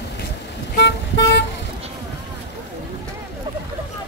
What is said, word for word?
(no speech)